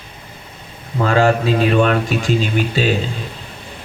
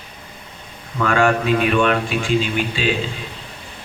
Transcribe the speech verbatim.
મહારાજની નિર્વાણ તિથિ નિમિત્તે